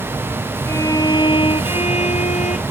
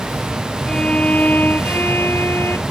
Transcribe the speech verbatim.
(no speech)